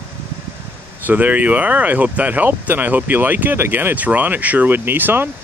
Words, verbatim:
So there you are. I hope that helped, and I hope you like it. Again, it's Ron at Sherwood Nissan.